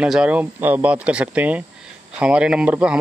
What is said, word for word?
मैं चाह रहा हूँ बात कर सकते हैं हमारे नंबर पर।